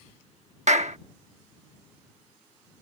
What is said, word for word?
(no speech)